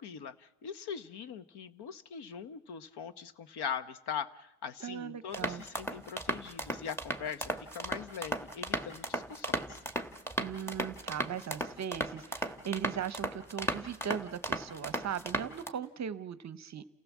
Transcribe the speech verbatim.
tranquila e sugerem que busquem juntos fontes confiáveis, tá? Ah, Assim, todos se legal. sentem protegidos e a conversa fica mais leve, evitando discussões. Hum, tá, mas às vezes eles acham que eu tô duvidando da pessoa, sabe? Não do conteúdo em si.